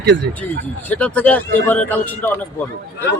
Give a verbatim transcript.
KG জি জি সেটা থেকে এবারের কালেকশনটা অনেক বড় এবং